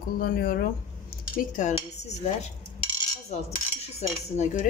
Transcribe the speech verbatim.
kullanıyorum. Miktarını sizler azaltıp kişi sayısına göre